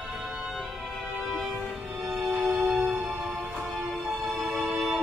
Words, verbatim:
(no speech)